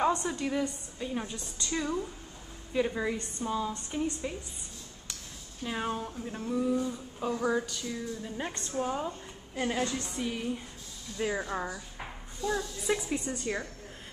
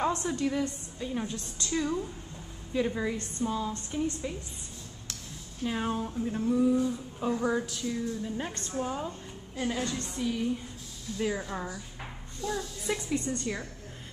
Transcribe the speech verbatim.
I also do this, you know, just two if you had a very small, skinny space. Now I'm gonna move over to the next wall, and as you see, there are four, six pieces here.